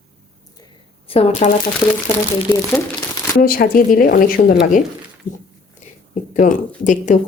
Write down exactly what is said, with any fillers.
So আমার কালারটা orange colour হয়ে গিয়েছে। এগুলো সাজিয়ে দিলে অনেক সুন্দর লাগে, একদম দেখতেও